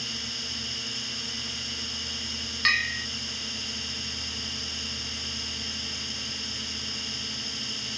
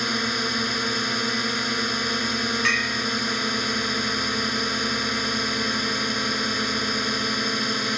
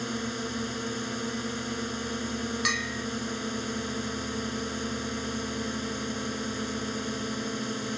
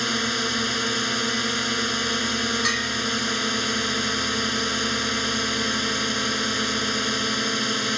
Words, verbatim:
(no speech)